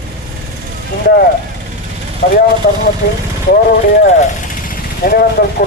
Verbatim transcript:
இந்த சரியான தருணத்தில் சோழருடைய நினைவந்தல்